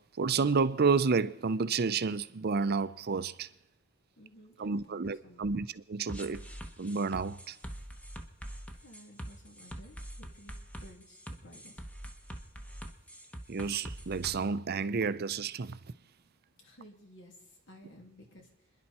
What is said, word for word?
For some doctors, like compensations burn out first. Com- like compensation should it burn out. And for some others, waiting builds the brightest. You s- like sound angry at the system. Yes, I am because